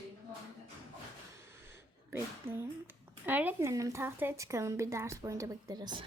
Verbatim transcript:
Bekleyin. Öğretmenim tahtaya çıkalım, bir ders boyunca bekleriz.